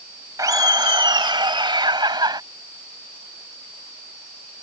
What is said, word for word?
(no speech)